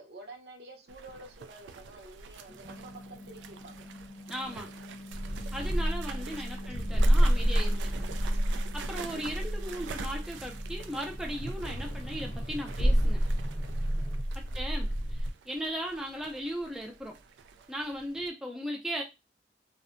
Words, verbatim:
உடனடியே சூடோட சூடா இருக்கணும். வந்து நம்ம பக்கம் திருப்பி பார்க்கணும். ஆமா, அதனால வந்து நான் என்ன பண்ணிட்டேன்னா அமைதியாக இருந்தேன். அப்புறம் ஒரு இரண்டு மூன்று நாட்கள் கழிச்சு மறுபடியும் நான் என்ன பண்ணேன், இதை பற்றி நான் பேசினேன். அத்தை, என்னதான் நாங்களாம் வெளியூரில் இருக்கிறோம், நாங்கள் வந்து இப்போ உங்களுக்கே